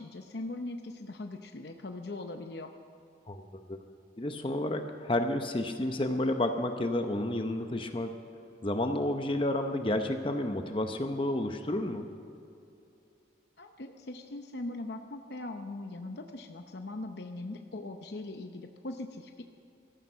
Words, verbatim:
başlayınca sembolün etkisi daha güçlü ve kalıcı olabiliyor. Anladım. Bir de son olarak her gün seçtiğim sembole bakmak ya da onun yanında taşımak zamanla o objeyle aramda gerçekten bir motivasyon bağı oluşturur mu? Her gün seçtiğin sembole bakmak veya onu yanında taşımak zamanla beyninde o objeyle ilgili pozitif bir